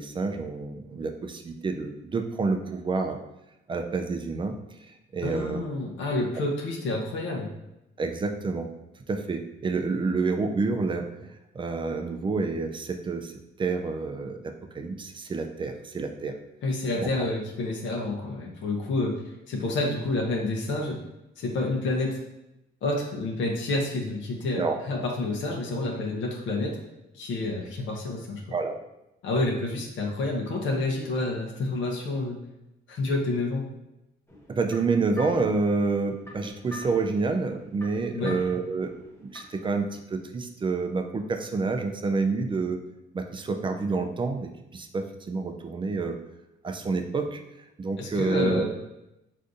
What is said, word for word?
Les singes ont eu la possibilité de de prendre le pouvoir à la place des humains et heu Ah, le plot twist est incroyable! exactement, tout à fait et le le le héros hurle, heu, à nouveau et cette cette terre, heu, d'Apocalypse, c'est la terre c'est la terre. Oui, c'est la On terre, on heu, qu'il connaissait avant, quoi, ouais. Pour le coup, heu, c'est pour ça que, du coup, la planète des singes, c'est pas une planète autre ou une planète tierce qui est qui était, heu, Non. appartenait aux singes, mais c'est vraiment la planète notre planète qui est, heu, qui appartient aux singes, quoi. Voilà. Ah ouais, le plot twist, c'était incroyable. Comment tu as réagi, toi, à cette information, heu, du haut de tes neuf ans? À partir de mes neuf ans, heu, bah, j'ai trouvé ça original, mais Ouais. heu, j'étais quand même un petit peu triste, heu, bah, pour le personnage. Ça m'a ému de, bah, qu'il soit perdu dans le temps et qu'il puisse pas effectivement retourner, heu, à son époque donc Est-ce que, heu heu